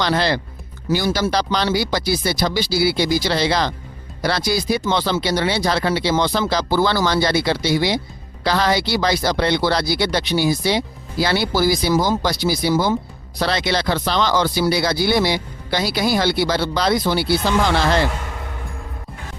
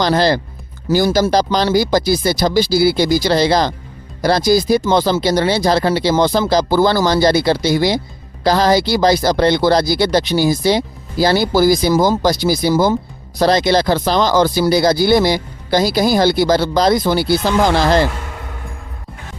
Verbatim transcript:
तापमान है। न्यूनतम तापमान भी पच्चीस से छब्बीस डिग्री के बीच रहेगा। रांची स्थित मौसम केंद्र ने झारखंड के मौसम का पूर्वानुमान जारी करते हुए कहा है कि बाईस अप्रैल को राज्य के दक्षिणी हिस्से यानी पूर्वी सिंहभूम, पश्चिमी सिंहभूम, सरायकेला खरसावां और सिमडेगा जिले में कहीं कहीं हल्की बारिश होने की संभावना है।